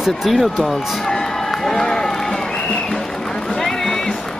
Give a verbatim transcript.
It's a Tino dance.